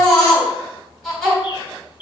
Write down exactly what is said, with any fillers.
(no speech)